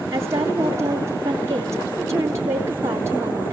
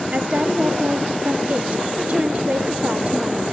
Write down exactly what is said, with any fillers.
I've done that most of my days. Different tricks, fun times.